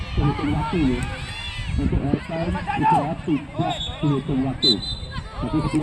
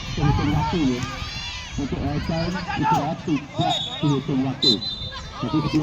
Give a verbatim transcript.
Hitung waktu ya. Untuk airtime itu waktu, hitung waktu. Jadi